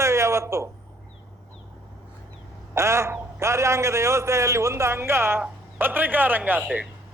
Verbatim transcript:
ಯಾವತ್ತು ಆ ಕಾರ್ಯಾಂಗದ ವ್ಯವಸ್ಥೆಯಲ್ಲಿ ಒಂದು ಅಂಗ ಪತ್ರಿಕಾ ರಂಗ ಅಂತ ಹೇಳಿ